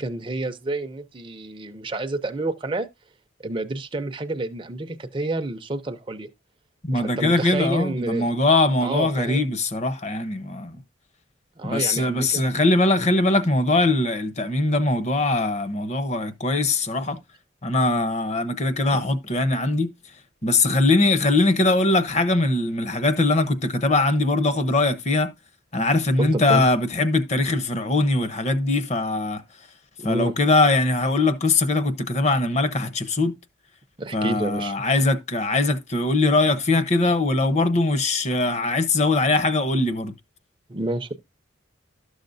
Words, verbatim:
كان هي ازاي ان انت مش عايزه تاميم القناه، ما قدرتش تعمل حاجه لان امريكا كانت هي السلطه العليا. ما ده فانت كده كده متخيل اه، ده ان موضوع موضوع اه فاهم. غريب الصراحة يعني ما. اه بس يعني بس امريكا. خلي بالك خلي بالك موضوع ال- التأمين ده موضوع موضوع كويس الصراحة. انا انا كده كده هحطه يعني عندي. بس خليني خليني كده اقول لك حاجة من ال- من الحاجات اللي انا كنت كاتبها عندي برضه اخد رأيك فيها. انا عارف ان انت اتفضل. بتحب التاريخ الفرعوني والحاجات دي ف فلو اه كده يعني هقول لك قصة كده كنت كاتبها عن الملكة حتشبسوت. احكي لي يا باشا. فعايزك عايزك تقول لي رأيك فيها كده، ولو برضو مش عايز تزود عليها حاجة قول لي برضو. ماشي.